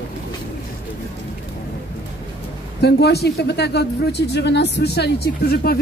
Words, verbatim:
Ten głośnik to by tak odwrócić, żeby nas słyszeli ci, którzy powie